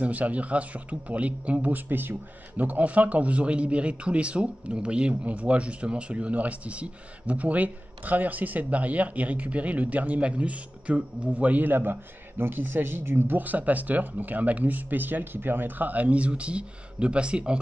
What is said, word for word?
Ça nous servira surtout pour les combos spéciaux. Donc enfin, quand vous aurez libéré tous les sauts, donc vous voyez, on voit justement celui au nord-est ici, vous pourrez traverser cette barrière et récupérer le dernier Magnus que vous voyez là-bas. Donc il s'agit d'une bourse à pasteur, donc un Magnus spécial qui permettra à Mizuti de passer en